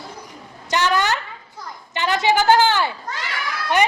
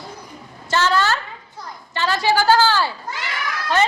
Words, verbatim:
চার আর চার আছে কত হয়?